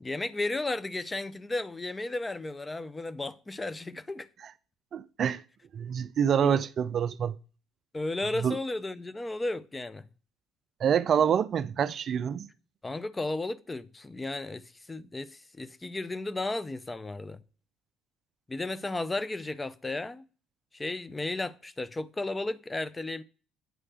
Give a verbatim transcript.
Yemek veriyorlardı geçenkinde. O yemeği de vermiyorlar abi. Bu ne batmış her şey kanka. Ciddi zarar açıkladılar Osman. Öğle arası Dur. oluyordu önceden, o da yok yani. E, kalabalık mıydı? Kaç kişi girdiniz? Kanka kalabalıktı. Yani eskisi es- eski girdiğimde daha az insan vardı. Bir de mesela Hazar girecek haftaya. Şey mail atmışlar. Çok kalabalık, erteleyip